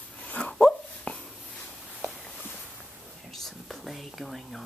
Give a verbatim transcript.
Oh! There's some play going on.